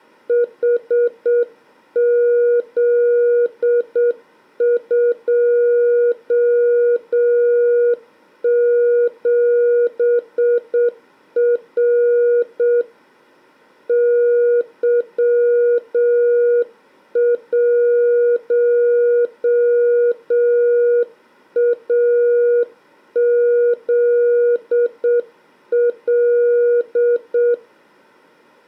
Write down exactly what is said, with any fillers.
(no speech)